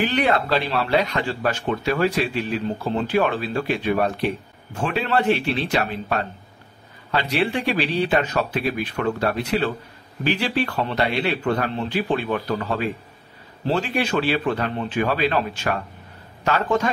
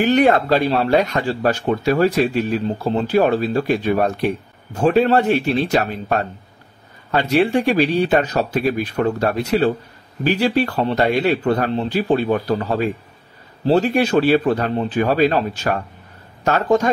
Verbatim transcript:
দিল্লি আবগারি মামলায় হাজতবাস করতে হয়েছে দিল্লির মুখ্যমন্ত্রী অরবিন্দ কেজরিওয়ালকে। ভোটের মাঝেই তিনি জামিন পান। আর জেল থেকে বেরিয়েই তার সব থেকে বিস্ফোরক দাবি ছিল বিজেপি ক্ষমতায় এলে প্রধানমন্ত্রী পরিবর্তন হবে, মোদীকে সরিয়ে প্রধানমন্ত্রী হবেন অমিত শাহ। তার কথা